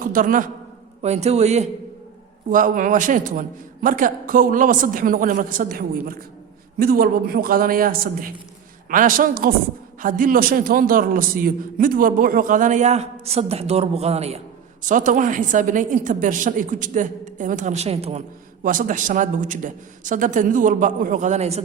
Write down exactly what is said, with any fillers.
قدرنا وين تويه وعشان طبعا مركا كو لبا صدح من نقولنا مركا صدح وي مركا مid walba wuxuu qaadanayaa saddex macna shan qof hadii loo shan toban dollar la siiyo mid walba wuxuu qaadanayaa saddex dollar buu qaadanayaa sababta waxaan xisaabinay inta beer shan ay ku jirta ee mid qana shan toban waa saddex shanaad buu ku jirta sadarteed mid walba wuxuu qaadanayaa